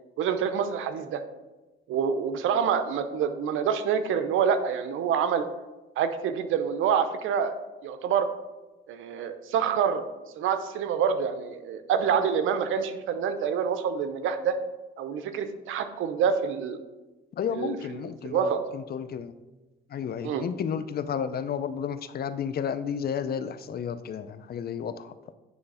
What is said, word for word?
جزء من تاريخ مصر الحديث ده، وبصراحه ما ما نقدرش ننكر ان هو لا، يعني هو عمل حاجات كتير جدا، وان هو على فكره يعتبر سخر صناعه السينما برضه. يعني قبل عادل امام ما كانش في فنان تقريبا وصل للنجاح ده او لفكره التحكم ده في ال ايوه ممكن ممكن ممكن تقول كده. ايوه ايوه مم. يمكن نقول كده فعلا، لان هو برضه ده ما فيش حاجه حد ينكرها، دي زيها زي الاحصائيات كده، يعني حاجه زي واضحه.